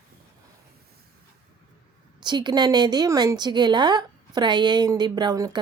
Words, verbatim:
chicken అనేది మంచిగా ఇలా ఫ్రై అయింది బ్రౌన్ కలర్